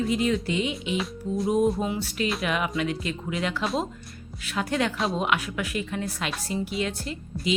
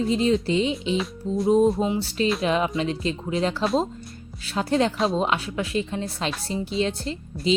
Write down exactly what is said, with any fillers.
ভিডিওতে এই পুরো হোমস্টেটা আপনাদেরকে ঘুরে দেখাবো, সাথে দেখাবো আশেপাশে এখানে সাইট সিন কি আছে।